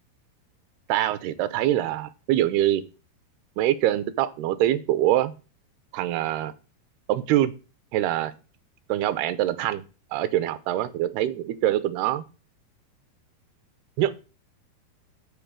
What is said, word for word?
Tao thì tao thấy là ví dụ như mấy trên TikTok nổi tiếng của thằng à, Tống Trương, hay là con nhỏ bạn tên là Thanh ở trường đại học tao á, thì tao thấy những cái chơi của tụi nó nhất